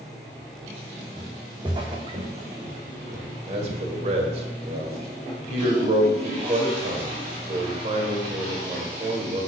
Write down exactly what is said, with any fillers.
As for the Reds, uh, Peter drove to crunch time, where he finally came upon the formula